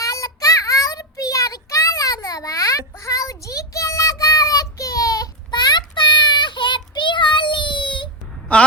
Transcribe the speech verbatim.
ललका और पियरका रंगवा भौजी के लगावे के। पापा हैप्पी होली।